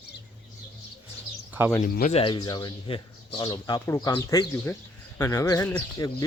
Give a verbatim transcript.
ખાવાની મજા આવી જવાની છે. તો હાલો આપણું કામ થઈ ગયું છે અને હવે છે ને એક